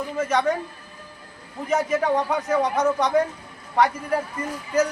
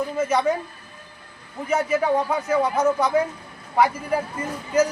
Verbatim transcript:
শোরুমে যাবেন, পূজার যেটা অফার সে অফারও পাবেন। পাঁচ লিটার তেল তেল